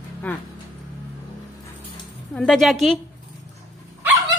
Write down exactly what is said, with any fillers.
ആ എന്താ ജാക്കി?